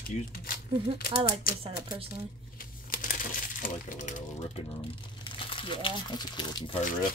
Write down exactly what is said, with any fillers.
Excuse me? I like this setup personally. I like our little ripping room. Yeah. That's a cool looking card rip.